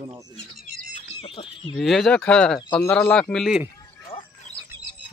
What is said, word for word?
भेजक है पंद्रह लाख मिली।